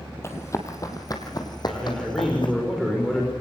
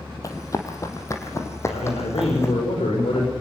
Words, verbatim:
Irene, you were wondering what it